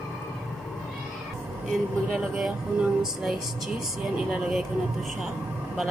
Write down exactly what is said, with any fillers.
And maglalagay ako ng sliced cheese. Yan, ilalagay ko na to siya.